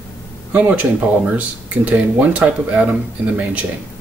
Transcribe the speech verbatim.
Homochain polymers contain one type of atom in the main chain.